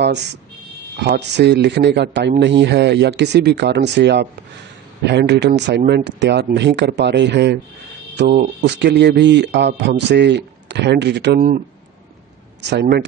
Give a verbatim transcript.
पास हाथ से लिखने का टाइम नहीं है या किसी भी कारण से आप हैंड रिटन असाइनमेंट तैयार नहीं कर पा रहे हैं, तो उसके लिए भी आप हमसे हैंड रिटन असाइनमेंट